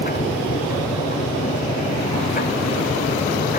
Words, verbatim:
(no speech)